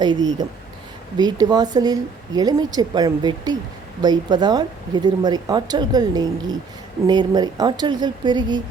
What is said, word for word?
ஐதீகம். வீட்டு வாசலில் எலுமிச்சை பழம் வெட்டி வைப்பதால் எதிர்மறை ஆற்றல்கள் நீங்கி நேர்மறை ஆற்றல்கள் பெருகி